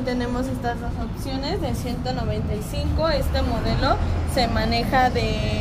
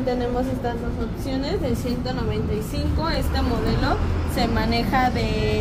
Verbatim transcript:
Tenemos estas dos opciones de ciento noventa y cinco. Este modelo se maneja de